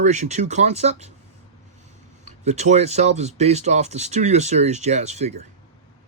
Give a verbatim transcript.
Generation two concept. The toy itself is based off the Studio Series Jazz figure.